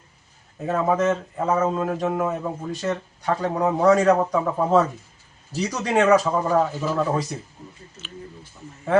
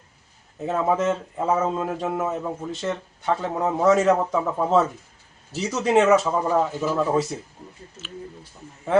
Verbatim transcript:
এখানে আমাদের এলাকার উন্নয়নের জন্য এবং পুলিশের থাকলে মনে হয় মনে নিরাপত্তা আমরা পাবো আর কি, যেহেতু দিন এগুলো সকালবেলা এই ঘটনাটা হয়েছে। হ্যাঁ।